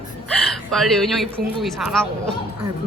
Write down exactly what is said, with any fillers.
빨리 은영이 붕붕이 잘하고.